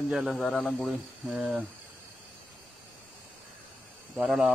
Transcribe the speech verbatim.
ധാരാളം കൂടി ധാരാളം